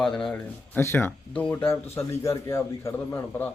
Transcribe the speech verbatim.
ਪਾ ਦੇਣਾ ਅਗਲੇ ਨੂੰ। ਅੱਛਾ, ਦੋ ਟਾਈਮ ਤਸੱਲੀ ਕਰਕੇ ਆਪਦੀ ਖੜਦਾ ਭੈਣ ਭਰਾ।